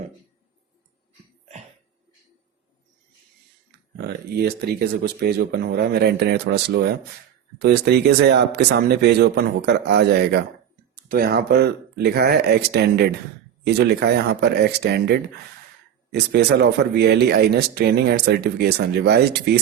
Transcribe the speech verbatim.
ये इस तरीके से कुछ पेज ओपन हो रहा है, मेरा इंटरनेट थोड़ा स्लो है, तो इस तरीके से आपके सामने पेज ओपन होकर आ जाएगा। तो यहाँ पर लिखा है एक्सटेंडेड, ये जो लिखा है यहाँ पर extended special offer V L E I Ness training and certification, revised fees